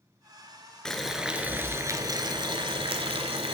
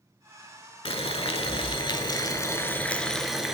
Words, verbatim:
(no speech)